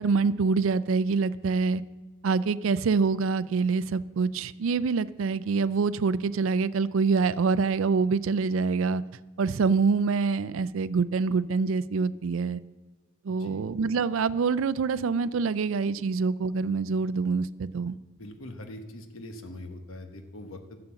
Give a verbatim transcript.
मन टूट जाता है कि लगता है आगे कैसे होगा अकेले सब कुछ। ये भी लगता है कि अब वो छोड़ के चला गया, कल कोई आए और आएगा वो भी चले जाएगा और समूह में ऐसे घुटन-घुटन जैसी होती है। जी। तो मतलब आप बोल रहे हो थोड़ा समय तो लगेगा ही चीज़ों को अगर मैं ज़ोर दूँ उस पे तो। बिल्कुल, हर एक चीज़ के लिए समय होता है। देखो वक़्त